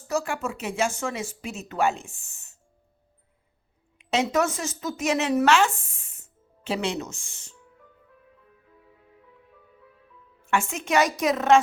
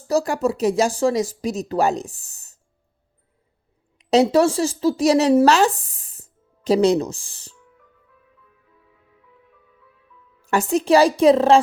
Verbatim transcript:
toca porque ya son espirituales. Entonces tú tienes más que menos. Así que hay que razonar.